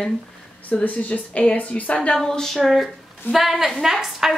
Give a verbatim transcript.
So this is just A S U Sun Devils shirt. Then next I